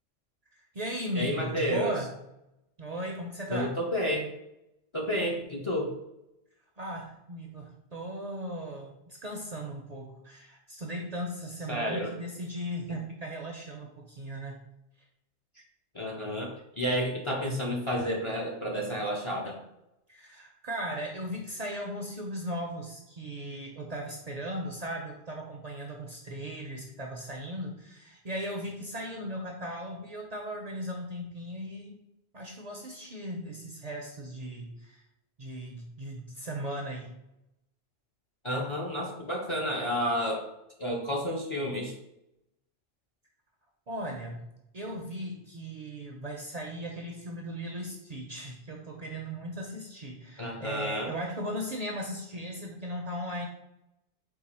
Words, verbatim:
E aí, E aí, amigo, de Matheus? boa? Oi, como que você Eu tá? tô bem, tô bem. E tu? Ah, amigo, tô descansando um pouco. Estudei tanto essa semana que Sério? decidi ficar relaxando um pouquinho, né? Aham. E aí, o que tu tá pensando em fazer pra, pra dar essa relaxada? Cara, eu vi que saíram alguns filmes novos que eu tava esperando, sabe? Eu tava acompanhando alguns trailers que tava saindo. E aí eu vi que saiu no meu catálogo e eu tava organizando um tempinho e acho que eu vou assistir esses restos de, de, de semana aí. Aham, nossa, que bacana. Ah, ah, quais são os filmes? Olha, eu vi que vai sair aquele filme do Lilo e Stitch, que eu tô querendo muito assistir. É, eu Aham. acho que eu vou no cinema assistir esse, porque não tá online.